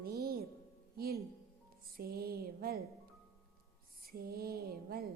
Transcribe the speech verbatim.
நீர் இல் சேவல் சேவல்